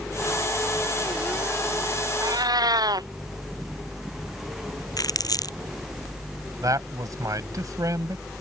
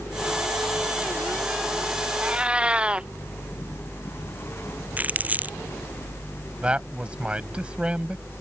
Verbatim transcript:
That was my dithyrambic